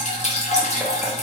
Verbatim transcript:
(no speech)